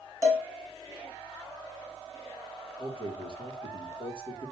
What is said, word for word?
Okay, there's not to be.